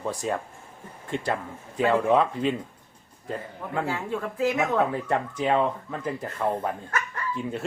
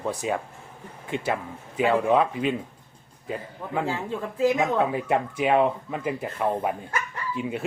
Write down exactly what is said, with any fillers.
บ่เสียบคือจำแจวดอกพี่วินเจ็ดมันอยู่กับเจมันต้องได้จำแจวมันจึงจะเข้าบัดนี้กินก็